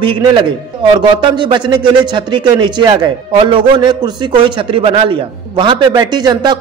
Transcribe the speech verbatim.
भीगने लगे और गौतम जी बचने के लिए छतरी के नीचे आ गए और लोगों ने कुर्सी को ही छतरी बना लिया। वहाँ पे बैठी जनता